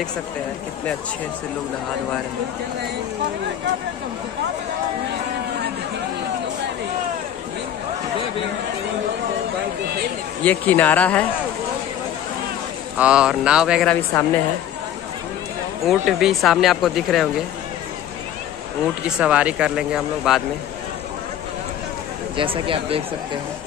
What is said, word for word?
देख सकते हैं कितने अच्छे से लोग नहा धोआ रहे हैं। ये किनारा है और नाव वगैरह भी सामने है। ऊँट भी सामने आपको दिख रहे होंगे। ऊँट की सवारी कर लेंगे हम लोग बाद में, जैसा कि आप देख सकते हैं।